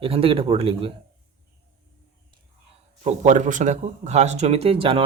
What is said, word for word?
এখান থেকে এটা পুরোটা লিখবে। পরের প্রশ্ন দেখো, ঘাস জমিতে জানোয়ার